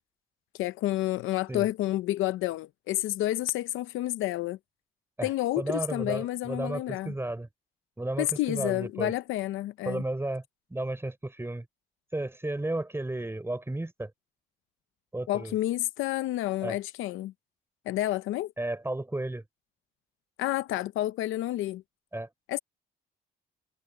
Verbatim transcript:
que é com um Sei. ator com um bigodão. Esses dois eu sei que são filmes dela. É, Tem vou dar, outros uma- vou também, dar, mas eu vou não dar vou uma lembrar. pesquisada. Vou dar uma pesquisada Pesquisa, vale depois. a pena. Pelo É. menos é, dar uma chance pro filme. Você você leu aquele O Alquimista? O Outro. Alquimista, não, é É, de quem? É dela também? é Paulo Coelho. Ah, tá, do Paulo Coelho eu não li. É.